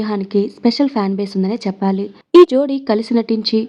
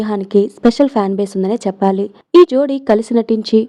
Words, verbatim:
స్నేహానికి special fan base ఉందనే చెప్పాలి. ఈ జోడీ కలిసి నటించి